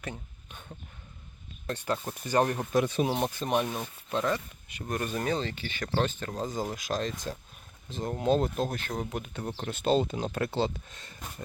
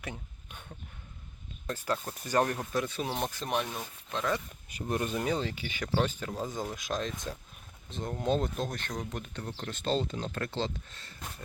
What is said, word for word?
Ось так от взяв його, пересунув максимально вперед, щоб ви розуміли, який ще простір у вас залишається за умови того, що ви будете використовувати, наприклад,